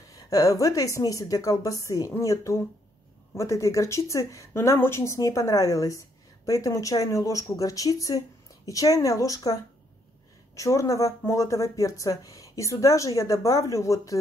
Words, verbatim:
В этой смеси для колбасы нету вот этой горчицы, но нам очень с ней понравилось. Поэтому чайную ложку горчицы и чайная ложка черного молотого перца. И сюда же я добавлю вот